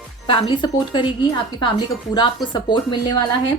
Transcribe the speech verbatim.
Family support करेगी, आपकी family का पूरा आपको सपोर्ट मिलने वाला है।